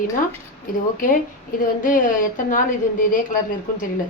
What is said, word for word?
இது ஓகே. இது வந்து எத்தனை நாள் இது இந்த இதே கலரில் இருக்குன்னு தெரியல.